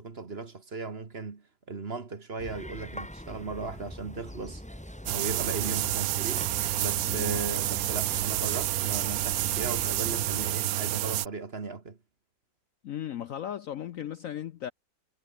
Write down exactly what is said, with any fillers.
تكون تفضيلات شخصية، وممكن المنطق شوية يقول لك انت تشتغل مرة واحدة عشان تخلص او يبقى باقي اليوم مثلا فري. بس بس لا، انا جربت ما ما ارتحتش فيها، وده اللي مخليني ايه عايز اجرب طريقة تانية او كده. امم ما خلاص، هو ممكن مثلا انت